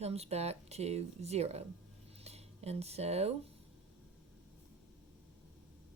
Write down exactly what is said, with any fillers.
comes back to zero. And so